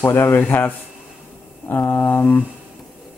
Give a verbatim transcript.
whatever you have. Um,